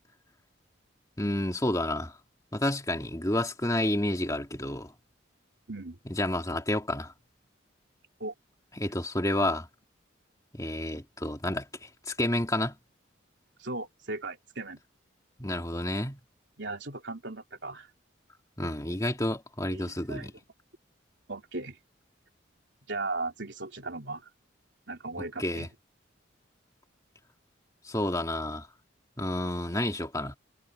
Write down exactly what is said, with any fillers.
うん、そうだな。まあ確かに具は少ないイメージがあるけど、うん。じゃあまあ当てようかな。お、えっと、それは、えっと、なんだっけ。つけ麺かな？そう、正解。つけ麺。なるほどね。いやー、ちょっと簡単だったか。うん、意外と割とすぐに。オッケー。じゃあ、次そっち頼むわ。なんかオ思い浮かべて。ッケー。そうだな。うーん、何にしようかな。